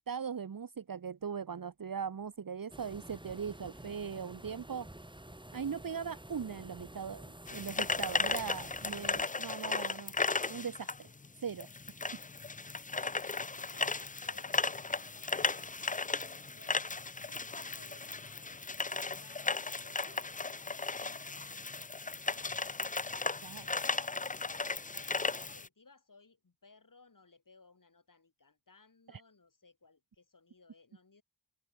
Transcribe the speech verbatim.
estados de música que tuve cuando estudiaba música y eso, hice teoría y solfeo un tiempo. Ay, no pegaba una en los dictados, en los dictados, era, me- no, no, no, un desastre, cero. Claro. definitiva soy un perro, no le pego a una nota ni cantando, no sé cuál, qué sonido es, no, ni